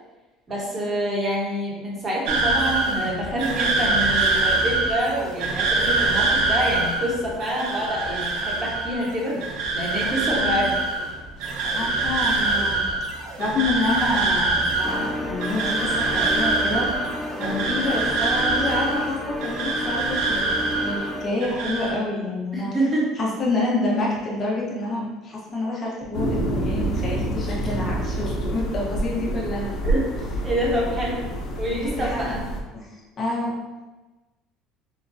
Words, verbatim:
بس يعني من ساعتها طبعًا باخاف جدًا من البيت ده، ويعني عايزة أقول لِك الموقف ده يعني قصة فعلًا باقعد يعني باحب أحكيها كده، لإن هي قصة مرعبة. عارفة أنا رغم إن أنا باعرف إن هي دي قصة حقيقية وكده، لمّا تيجي أقراها كده عارفة حاسة كأني دخلت في حكاية حلوة أوي، يعني أنا حاسة إن أنا اندمجت لدرجة إن أنا حاسة إن أنا دخلت جوه البنيان وتخيلت شكل العفش والتفاصيل دي كلها. إيه ده طب حلو، قولي لي طب بقى. آآ